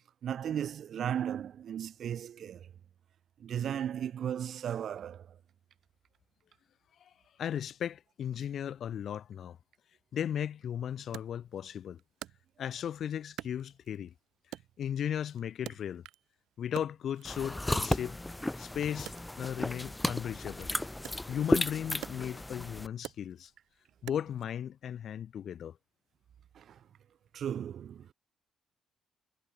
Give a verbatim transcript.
Nothing is random in space care. Design equals survival. I respect engineer a lot now. They make human survival possible. Astrophysics gives theory. Engineers make it real. Without good suit and ship, space uh, remain unreachable. Human dream need a human skills, both mind and hand together. True.